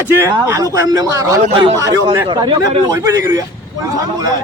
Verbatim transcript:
છે આ લોકો એમને મારવાનું કર્યું, માર્યો અમને, લોહી પી નીકળ્યું.